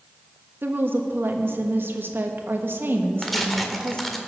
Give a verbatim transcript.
The rules of politeness in this respect are the same in speaking to husbands.